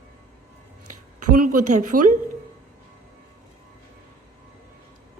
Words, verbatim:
ফুল কোথায় ফুল?